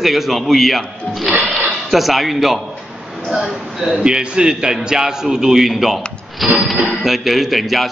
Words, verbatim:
这有什么不一样？这啥运动？也是等加速度运动，那也是等加。